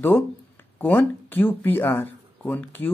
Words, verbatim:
दो कोण Q P R, कोण क्यू